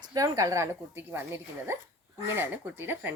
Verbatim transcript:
Brown കളറാണ് കുർത്തിക്ക് വന്നിരിക്കുന്നത്. ഇങ്ങനെയാണ് കുർത്തിയുടെ ഫ്രണ്ട്.